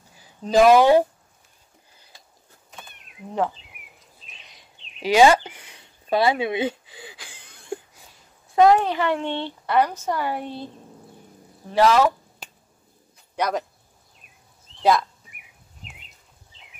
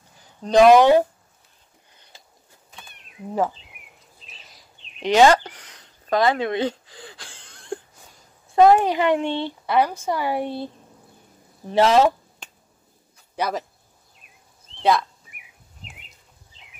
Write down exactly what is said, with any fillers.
No. No. Yep. Finally. Sorry, honey. I'm sorry. No. Stop it. Stop.